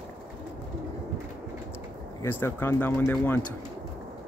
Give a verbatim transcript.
I guess they'll come down when they want to.